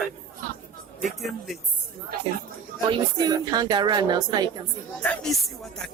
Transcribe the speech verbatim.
They came late. Okay. But you still hang around now so that you can see. Let me see what I